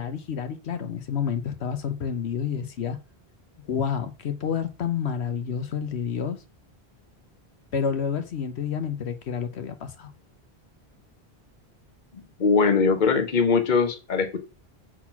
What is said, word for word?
y girar, y claro, en ese momento estaba sorprendido y decía, wow, qué poder tan maravilloso el de Dios. Pero luego al siguiente día me enteré que era lo que había pasado. Bueno, yo creo que aquí muchos al escuchar